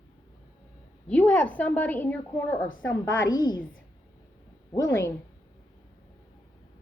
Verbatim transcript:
You have somebody in your corner, or somebody's willing